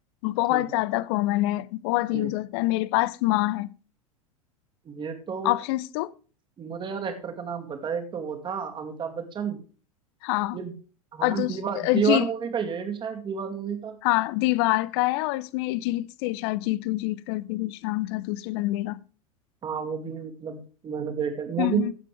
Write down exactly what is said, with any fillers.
बहुत जी। ज़्यादा कॉमन है, बहुत जी। यूज़ होता है। मेरे पास माँ है। ये तो ऑप्शंस दूँ? मुझे यार एक्टर का नाम पता है, एक तो वो था अमिताभ बच्चन। ये हाँ, और हाँ दूस दीवार अ, दीवार जीत। मूवी का, ये भी शायद दीवार मूवी का। हाँ, दीवार का है और इसमें जीत थे शायद, जीतू जीत करके कुछ नाम था दूसरे बंदे का। हाँ वो भी मतलब मैंने देखा हम्म मूवी। हम्म।